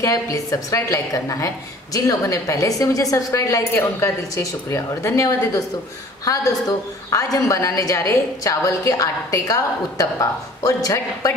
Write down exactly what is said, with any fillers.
क्या है, please subscribe like करना है। जिन लोगों ने पहले से मुझे सब्सक्राइब लाइक किया उनका दिल से शुक्रिया और धन्यवाद है दोस्तों। हाँ दोस्तों, आज हम बनाने जा रहे हैं चावल के आटे का उत्तप्पा और झटपट